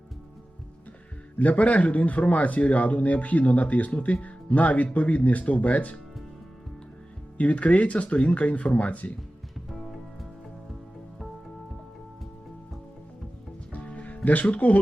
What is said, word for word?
Для перегляду інформації ряду необхідно натиснути на відповідний стовбець і відкриється сторінка інформації. Для швидкого